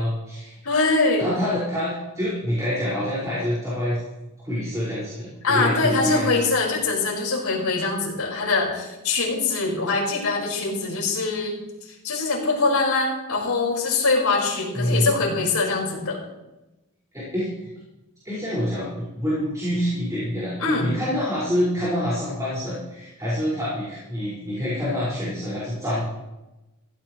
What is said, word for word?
对，然后它的它就你刚才讲，好像它也是大概灰色这样子，有啊，对，它点灰灰。是灰色，就整身就是灰灰这样子的。它的裙子我还记得，它的裙子就是就是些破破烂烂，然后是碎花裙，可是也是灰灰色这样子的。哎哎哎，这样我想问具体一点点了，你你嗯，看到他是看到他上半身，还是他你你你可以看到他全身，还是站？